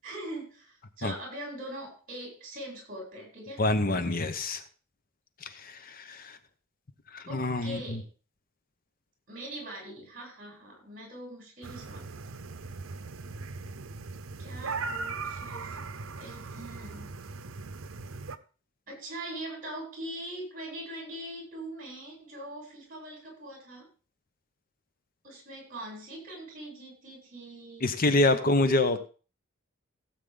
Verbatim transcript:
सो अभी हम दोनों एक सेम स्कोर पे हैं, ठीक है। One one yes. ओके मेरी बारी। हा हा हा मैं तो मुश्किल ही सवाल क्या पूछ सकते हैं। अच्छा ये बताओ कि ट्वेंटी ट्वेंटी टू में जो फीफा वर्ल्ड कप हुआ था उसमें कौन सी कंट्री जीती थी? इसके लिए आपको मुझे